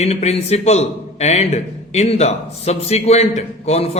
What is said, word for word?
in principle and in the subsequent conference